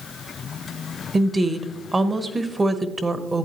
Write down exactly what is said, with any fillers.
Indeed, almost before the door opened,